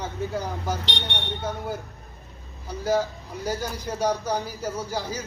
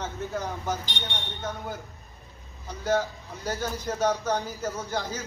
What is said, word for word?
नागरिक भारतीय नागरिकांवर हल्ल्या हल्ल्याच्या निषेधार्थ आम्ही त्याचा जाहीर